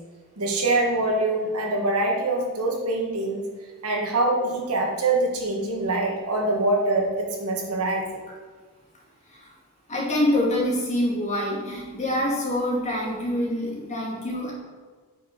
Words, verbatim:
The sheer volume and the variety of those paintings and how he captured the changing light on the water, it's mesmerizing. I can totally see why they are so tranquil, tranquil